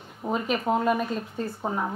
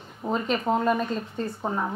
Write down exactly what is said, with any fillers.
ఊరికే ఫోన్లోనే క్లిప్స్ తీసుకున్నాము.